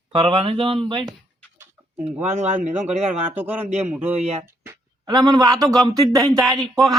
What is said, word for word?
ફરવા નહીં જવાનું ભાઈ? ઊંઘવાનું આજ મેં તો ઘણી વાર વાતો કરો ને બે મોઢો યાર. એટલે મને વાતો ગમતી જ નહીં તારી. કોક